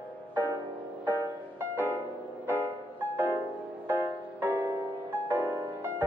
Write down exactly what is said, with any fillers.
(no speech)